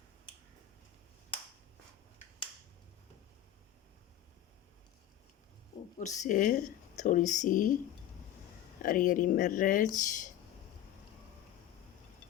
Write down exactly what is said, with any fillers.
ऊपर से थोड़ी सी हरी हरी मिर्च,